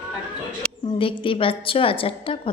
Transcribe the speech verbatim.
দেখতেই পাচ্ছ আচারটা